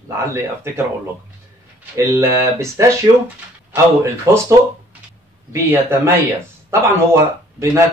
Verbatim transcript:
لعلي افتكر اقول لكم. البيستاشيو او الفستق بيتميز طبعا، هو بناكل